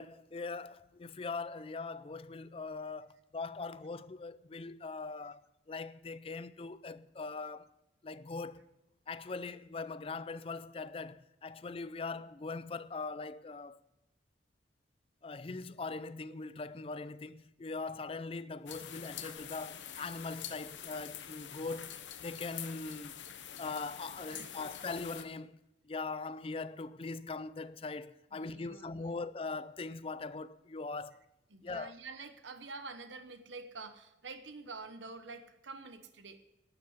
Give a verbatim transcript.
uh, if we are uh, yeah ghost will uh, ghost or ghost uh, will uh, like they came to a uh, like goat actually why my grandparents was said that actually we are going for uh, like uh, uh, hills or anything will trekking or anything uh, suddenly the goat will enter to the animal type uh, goat they can uh, uh, uh, spell your name yeah I'm here to please come that side I will give some more uh, things what about you ask yeah Yeah, yeah, like uh, we have another myth like uh, writing on door, like come next day.